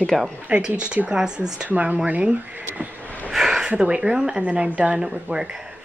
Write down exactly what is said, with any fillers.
to go. I teach two classes tomorrow morning for the weight room, and then I'm done with work